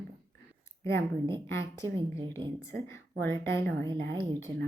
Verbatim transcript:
ഗ്രാമ്പൂവിൻ്റെ active ingredients volatile ഓയിലായ eugenol,